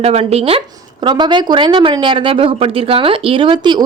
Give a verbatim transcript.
வண்டிங்க. ரொம்பவே குறைந்த மணி நேரம் தான் உபயோகப்படுத்தியிருக்காங்க. இருபத்தி